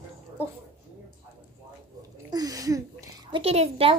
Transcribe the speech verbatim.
Look at his belly.